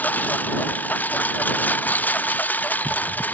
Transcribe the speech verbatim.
(no speech)